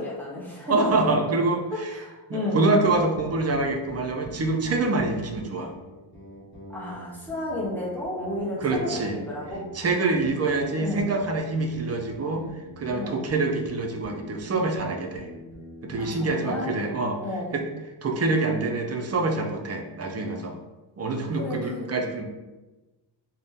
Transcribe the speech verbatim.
약간은. 그리고 음. 고등학교 가서 공부를 잘하게끔 하려면 지금 책을 많이 읽히면 좋아. 아, 수학인데도 오히려 그렇지. 책을 읽어야지 음. 생각하는 힘이 길러지고 그 다음에 독해력이 길러지고 하기 때문에 수학을 잘하게 돼. 되게 신기하지만 그래. 어. 네. 독해력이 안 되는 애들은 수학을 잘 못해. 나중에 가서 어느 정도까지는